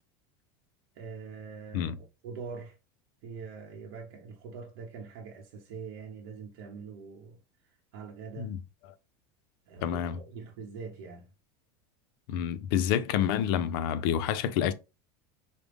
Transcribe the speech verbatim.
آه، امم. خضار. هي يبقى ك- الخضار ده كان حاجة أساسية، يعني لازم تعمله على الغداء، آه، تمام. والطبيخ بالذات يعني. مم. بالذات كمان لما بيوحشك الأكل